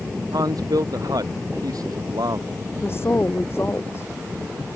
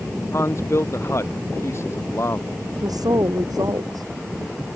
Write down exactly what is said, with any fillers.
Hans built a hut of pieces of lava. The soul exults.